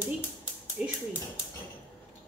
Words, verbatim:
دي اشوي